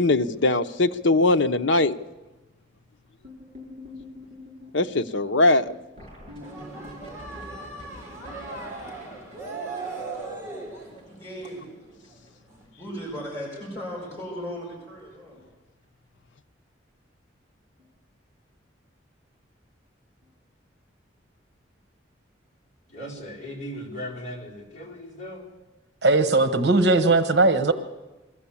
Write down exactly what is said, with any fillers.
Niggas down six to one in the ninth. That shit's a wrap. Game. Blue Jays about to add two times to close it on with the crib. Y'all said A D was grabbing that as Achilles though. Hey, so if the Blue Jays win tonight, it's